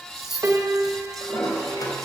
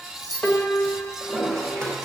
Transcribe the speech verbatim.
(no speech)